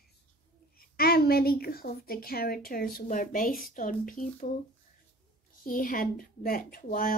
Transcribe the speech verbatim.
and many of the characters were based on people he had met while